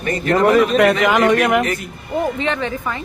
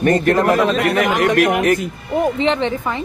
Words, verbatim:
ਨਹੀਂ ਜਿਹੜਾ ਮੈਂ ਕਹਿੰਦਾ ਉਹ ਵੀ ਆਰ ਵੈਰੀਫਾਈਂਗ